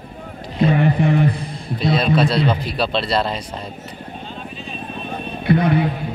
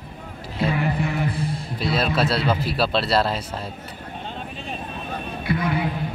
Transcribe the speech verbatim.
Player का जज्बा फीका पड़ जा रहा है शायद।